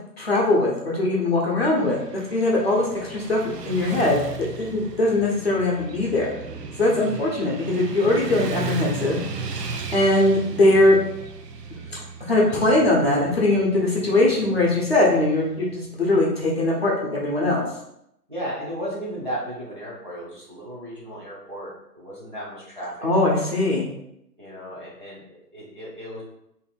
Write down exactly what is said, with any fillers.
travel with or to even walk around with. That's you have all this extra stuff in your head that didn't, doesn't necessarily have to be there. So that's unfortunate because if you're already feeling apprehensive and they're kind of playing on that and putting you into the situation where, as you said, you know, you're, you're just literally taken apart from everyone else. Yeah, and it wasn't even that big of an airport. It was just a little regional airport. There wasn't that much traffic, Oh, I see. you know, and, and it, it, it was